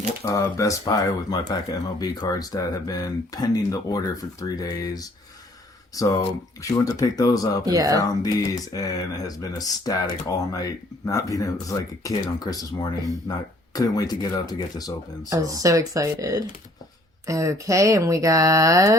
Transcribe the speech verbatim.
uh, Best Buy with my pack of M L B cards that have been pending the order for three days. So she went to pick those up and yeah. found these, and has been ecstatic all night. Not being it was like a kid on Christmas morning. Not couldn't wait to get up to get this open. So. I was so excited. Okay, and we got